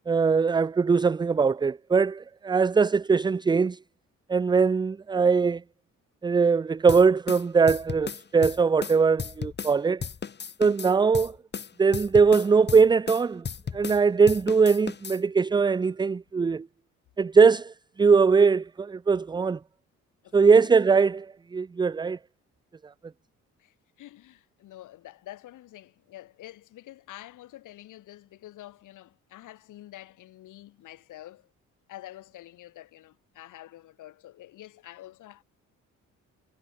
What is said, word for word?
uh, I have to do something about it. But as the situation changed, and when I uh, recovered from that uh, stress or whatever you call it, so now then there was no pain at all, and I didn't do any medication or anything to it. It just flew away. It, go- it was gone. So yes, you're right. You- You're right. This happens. No, that, that's what I'm saying. Yeah, it's because I'm also telling you this because of, you know, I have seen that in me myself. As I was telling you that, you know, I have rheumatoid. So y- yes, I also